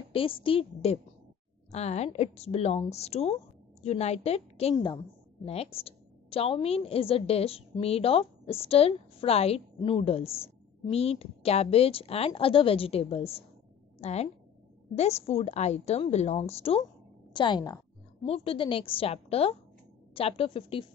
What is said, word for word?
tasty dip, and it belongs to United Kingdom. Next, chow mein is a dish made of stir-fried noodles, meat, cabbage and other vegetables, and this food item belongs to China. Move to the next chapter, chapter fifty-four.